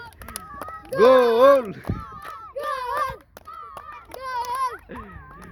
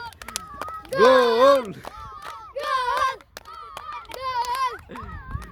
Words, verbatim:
Gol! Gol! Gol!